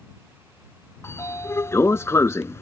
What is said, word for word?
Doors closing.